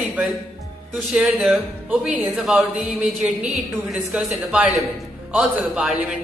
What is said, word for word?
people to share their opinions about the immediate need to be discussed in the parliament. Also, the parliament